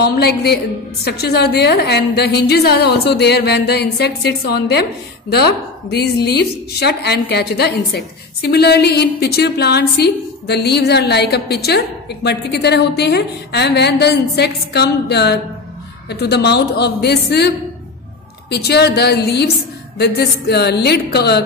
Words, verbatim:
form like the structures are there, and the hinges are also there. When the insect sits on them, the these leaves shut and catch the insect. Similarly, in pitcher plant, see the leaves are like a pitcher, एक मटके की तरह होते हैं, and when the insects come uh, to the mouth of this pitcher, the leaves, the this uh, lid uh,